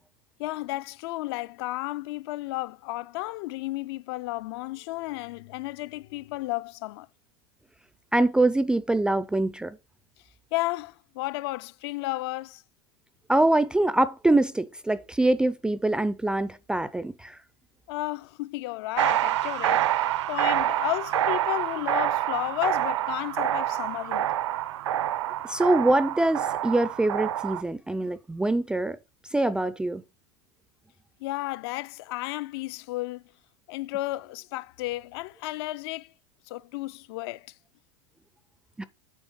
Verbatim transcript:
Yeah, that's true. Like calm people love autumn, dreamy people love monsoon, and energetic people love summer. And cozy people love winter. Yeah, what about spring lovers? Oh, I think optimistics like creative people and plant parent. Uh, you're right, accurate. Point. Also, people who love flowers but can't survive summer heat. So, what does your favorite season, I mean, like winter, say about you? Yeah, that's I am peaceful, introspective, and allergic so to sweat.